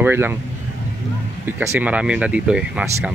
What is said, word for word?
Power lang kasi marami na dito eh, mga scam.